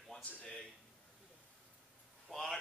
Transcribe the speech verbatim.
once a day.